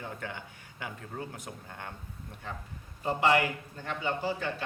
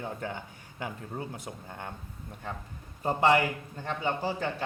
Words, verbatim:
เราจะนำเทวรูปมาส่งน้ำนะครับต่อไปนะครับเราก็จะ